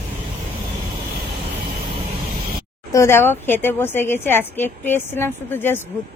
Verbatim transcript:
তো দেখো খেতে বসে গেছি। আজকে একটু এসেছিলাম শুধু জাস্ট ঘুরতে।